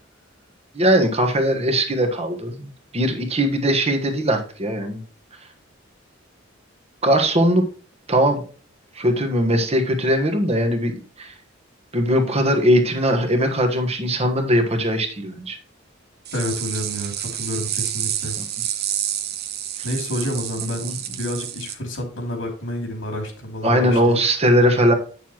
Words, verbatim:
Yani kafeler eskide kaldı. Bir, iki bir de şey de değil artık ya. Yani. Garsonluk tamam kötü mü? Mesleği kötü demiyorum da yani bir, bir, bir bu kadar eğitimine emek harcamış insanların da yapacağı iş değil bence. Evet hocam ya, katılıyorum kesinlikle. Neyse hocam, o zaman ben birazcık iş fırsatlarına bakmaya gideyim, araştırmalar Aynen o başlayayım. sitelere falan